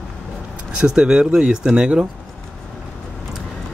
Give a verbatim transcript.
Es este verde y este negro.